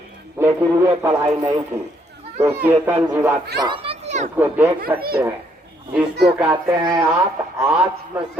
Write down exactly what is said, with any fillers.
लेकिन ये पढ़ाई नहीं की। तो चेतन जीवात्मा उसको देख सकते हैं, जिसको कहते हैं आप आत्म